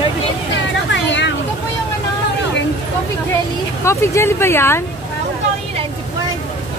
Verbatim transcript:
Ano ba yan? Ito po yung ano, coffee jelly. Coffee jelly ba yan?